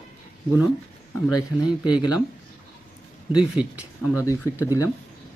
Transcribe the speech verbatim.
গুণন আমরা এখানে পেয়ে গেলাম দুই ফিট, আমরা দুই ফিটটা দিলাম।